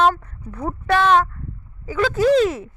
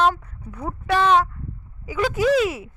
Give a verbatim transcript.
ভুট্টা, এগুলো কি?